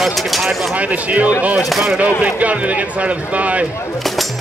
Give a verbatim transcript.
She can hide behind the shield. Oh, she found an opening, got it to the inside of the thigh.